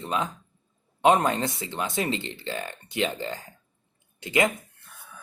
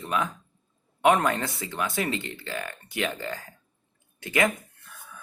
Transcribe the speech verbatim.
Sigma और minus sigma से indicate किया गया है। ठीक है,